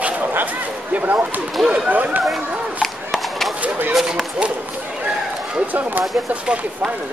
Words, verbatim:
I'm happy for him. Yeah, but I want to do it, bro. You're playing good. Yeah, but he doesn't win tournaments. What are you talking about? I get to fucking finals.